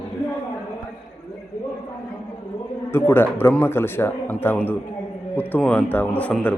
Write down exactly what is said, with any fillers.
ಇದು ಕೂಡ ಬ್ರಹ್ಮ ಕಲಶ ಅಂತ ಒಂದು ಉತ್ತಮವಾದಂಥ ಒಂದು ಸಂದರ್ಭ.